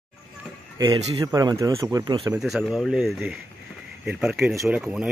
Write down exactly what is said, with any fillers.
Ejercicio para mantener nuestro cuerpo y nuestra mente saludable desde el Parque Venezuela como una